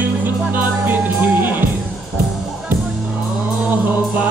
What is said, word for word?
I've not been here. Oh,